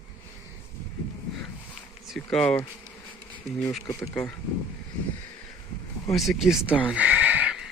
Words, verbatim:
Цікава ігнюшка така. Ось який стан.